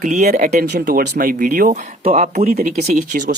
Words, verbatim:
Clear attention towards my video. तो आप पूरी तरीके से इस चीज़ को